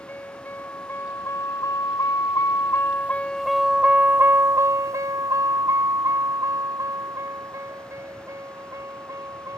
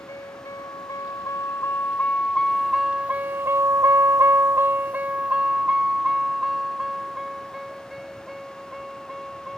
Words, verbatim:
(no speech)